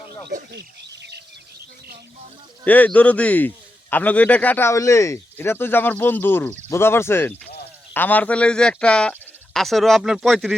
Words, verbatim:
এই দরদি আপনাকে এটা কাটা হইলে এটা তো যে আমার বন্ধুর, বুঝতে পারছেন? আমার তাহলে যে একটা আছে আপনার পঁয়ত্রিশ